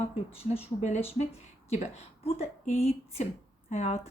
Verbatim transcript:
yurt dışına şubeleşmek gibi. Burada eğitim hayatı